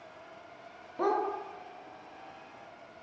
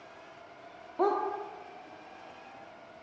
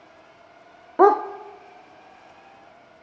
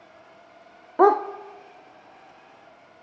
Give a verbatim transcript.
(no speech)